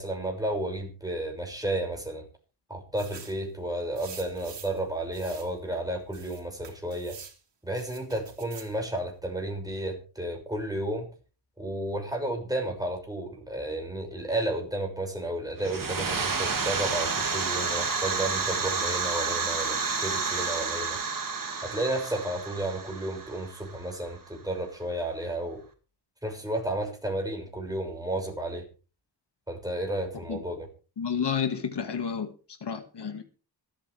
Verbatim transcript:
مثلا مبلغ واجيب مشاية مثلا، احطها في البيت وابدا ان انا اتدرب عليها او اجري عليها كل يوم مثلا شوية، بحيث ان انت تكون ماشي على التمارين ديت كل يوم، والحاجة قدامك على طول، آه، ان الآلة قدامك مثلا او الأداء قدامك ان انت تتدرب على طول كل يوم، ولا تحتاج بقى ان انت تروح هنا ولا هنا ولا تشترك هنا ولا هنا. هتلاقي نفسك على طول يعني كل يوم تقوم الصبح مثلا تتدرب شوية عليها، وفي نفس الوقت عملت تمارين كل يوم ومواظب عليه. فانت ايه رأيك في الموضوع ده؟ والله دي فكرة حلوة أوي بصراحة يعني.